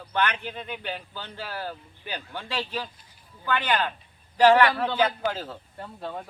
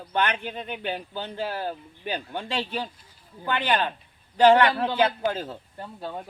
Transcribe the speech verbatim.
બાર જતો તે બેંક બંધ બેંક બંધ થઈ ગયો પાડી આલા દસ લાખ નો ચેક પડ્યો તમ ગમે